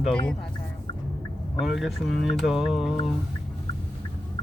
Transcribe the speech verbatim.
네, 맞아요. 알겠습니다.